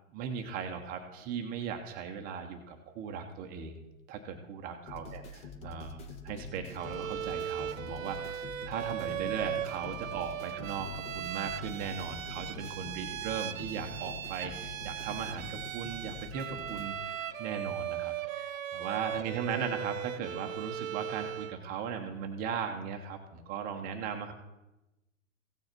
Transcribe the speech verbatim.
ไม่มีใครหรอกครับที่ไม่อยากใช้เวลาอยู่กับคู่รักตัวเอง ถ้าเกิดคู่รักเขาเนี่ยเอ่อให้สเปซเขาแล้วก็เข้าใจเขา ผมมองว่าถ้าทำแบบนี้เรื่อยๆเขาจะออกไปข้างนอกกับคุณมากขึ้นแน่นอน เขาจะเป็นคนริเริ่มที่อยากออกไป อยากทำอาหารกับคุณ อยากไปเที่ยวกับคุณแน่นอนนะครับ แต่ว่าทั้งนี้ทั้งนั้นนะนะครับ ถ้าเกิดว่าคุณรู้สึกว่าการคุยกับเขาเนี่ยมันมันยากเงี้ยครับ ผมก็ลองแนะนำอะ